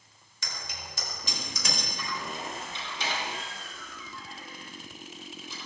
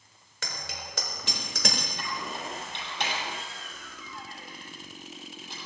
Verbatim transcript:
(no speech)